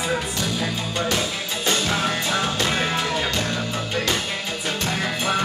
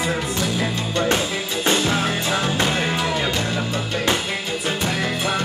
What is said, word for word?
(no speech)